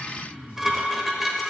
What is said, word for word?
(no speech)